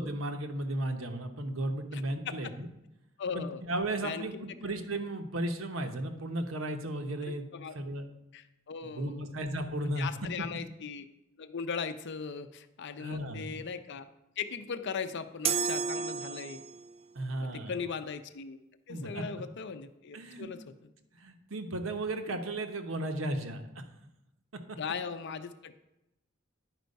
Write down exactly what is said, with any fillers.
होते मार्केटमध्ये माझ्या म्हणा, पण गव्हर्नमेंटने बॅन केलंय ते. हो, पण हो. त्यावेळेस बॅन आपली खूप केले. परिश्रम परिश्रम व्हायचा ना, पूर्ण करायचं वगैरे सगळं. हो. ग्रुप असायचा पूर्ण. ती अस्तरी आणायची, मग गुंडाळायचं आणि मग ते हां. नाही का, चेकिंग पण करायचो आपण. अच्छा चांगलं झालंय. मग ती कणी हां. बांधायची. ते सगळं होतं म्हणजे ते रिच्युअलच होतं. तुम्ही पतंग वगैरे काटलेले आहेत का कोणाच्या अशा? नाही हो, माझीच कट